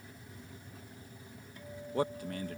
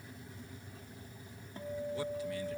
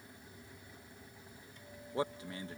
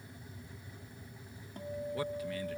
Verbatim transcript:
What demanded